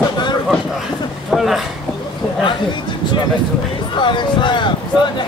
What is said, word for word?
Sulla vecchia.